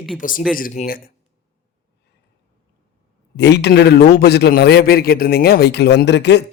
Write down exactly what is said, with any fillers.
Eighty percentage இருக்குங்க. Eight hundred low பட்ஜெட்டில் நிறைய பேர் கேட்டிருந்தீங்க, வெஹிக்கிள் வந்திருக்கு.